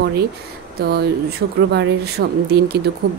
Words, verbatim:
পরে। তো শুক্রবারের দিন কিন্তু খুব